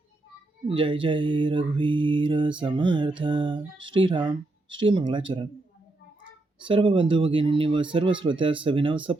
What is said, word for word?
जय जय रघुवीर समर्थ. श्रीराम श्री मंगलाचरण. सर्व बंधू भगिनींनी व सर्व श्रोत्यास अभिनव